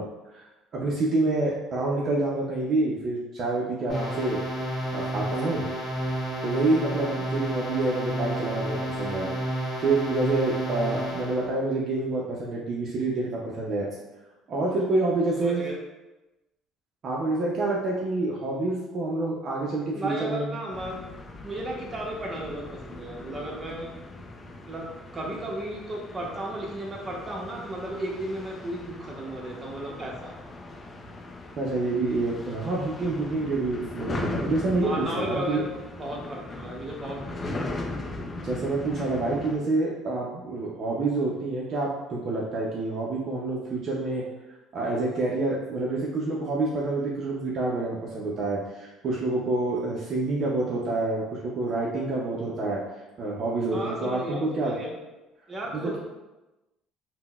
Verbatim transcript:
अपनी सिटी में राउंड निकल जाऊँगा कहीं भी, फिर चाय-वाय पी के आराम से अ, आता हूँ। तो वही मतलब जो हॉबी है मुझे बाइक चलाना बहुत पसंद है। फिर मुझे अ, मैंने बताया मुझे गेमिंग बहुत पसंद है, टीवी सीरीज़ देखना पसंद है। और फिर कोई हॉबी जैसे समझ गया। आपको जैसे क्या लगता है कि हॉबीज़ को हम लोग आगे चल के भाई फ्यूचर अगर में ना मैं मुझे ना किताबें पढ़ना तो बहुत पसंद है यार। मतलब अगर मैं मतलब कभी-कभी तो पढ़ता हूँ, लेकिन जब मैं पढ़ता हूँ ना तो मतलब एक दिन में मैं पूरी बुक खत्म कर देता हूँ, मतलब ऐसा। अच्छा ये भी ये होता है। हाँ, बुकिंग बुकिंग के भी जैसे मैं ये हाँ, पूछ रहा नावल था कि वगैरह बहुत पढ़ता हूँ यार, मुझे बहुत पसंद है। जैसे मैं पूछ रहा था भाई कि जैसे आप हॉबीज जो होती हैं क्या आप तुमको लगता है कि हॉबी को हम लोग फ्यूचर में एज ए कैरियर मतलब जैसे कुछ लोग को हॉबीज पसंद होती है, कुछ लोग को गिटार बजाना पसंद होता है, कुछ लोगों को सिंगिंग का बहुत होता है, कुछ लोगों को राइटिंग का बहुत होता है, हॉबीज होती हाँ, हैं तो समझ आप गया, तुमको क्या समझ गया। यार तुमको खुद